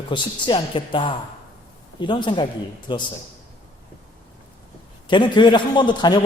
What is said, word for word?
결코 쉽지 않겠다, 이런 생각이 들었어요. 걔는 교회를 한 번도 다녀본